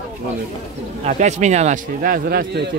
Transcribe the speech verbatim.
Опять меня нашли, да? Здравствуйте.